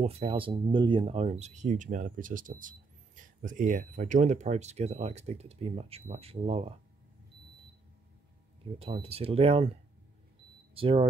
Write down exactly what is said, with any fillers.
four thousand million ohms, a huge amount of resistance with air. If I join the probes together, I expect it to be much, much lower. Give it time to settle down. Zero.